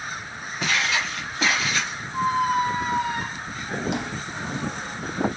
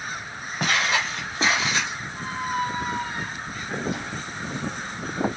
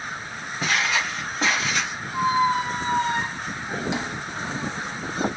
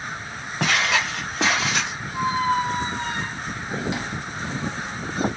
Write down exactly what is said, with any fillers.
(no speech)